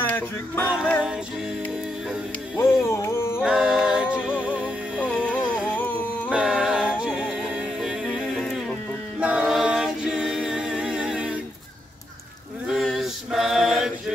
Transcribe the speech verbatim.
Magic moment. Whoa. Magic. Magic. Magic. This magic.